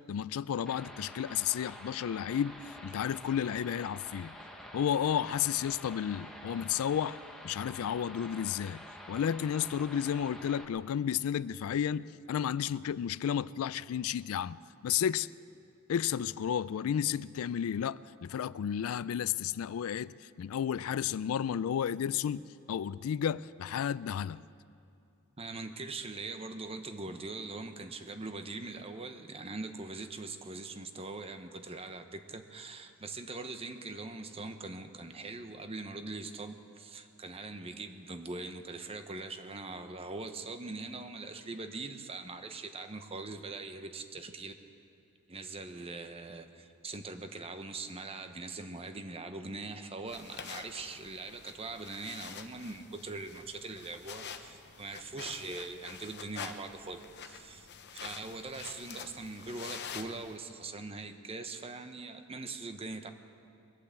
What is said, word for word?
ده ماتشات ورا بعض التشكيله اساسيه حداشر لعيب، انت عارف كل لعيب هيلعب فيه. هو اه حاسس يا اسطى بال هو متسوح مش عارف يعوض رودري ازاي، ولكن يا اسطى رودري زي ما قلت لك لو كان بيسندك دفاعيا انا ما عنديش مشكله ما تطلعش كلين شيت يا عم، بس اكسب اكسب سكورات، وريني السيتي بتعمل ايه. لا الفرقه كلها بلا استثناء وقعت من اول حارس المرمى اللي هو ايدرسون او اورتيجا لحد هالاند. انا ما انكرش اللي هي برضه غلطه جوارديولا اللي هو ما كانش جاب له بديل من الاول، يعني عندك كوفازيتش بس كوفازيتش مستواه وقع من كتر القعده على الدكه، بس انت برضه تنكر اللي هو مستواهم كان كان حلو قبل ما رودري يصاب، كان هالاند بيجيب اجوان وكانت الفرقه كلها شغاله، هو اتصاب من هنا وما لقاش ليه بديل فما عرفش يتعامل خالص، بدا يهبط في التشكيل، ينزل سنتر باك يلعبوا نص ملعب، ينزل مهاجم يلعبوا جناح، فهو ما عرفش، اللعيبه كانت واقعه بدنيا عموما كتر الماتشات اللي لعبوها ما عرفوش يندلوا الدنيا مع بعض خالص، فهو طلع السيزون ده اصلا من غير ولا بطوله ولسه خسران نهائي الكاس، فيعني اتمنى السيزون الجاي يتعمل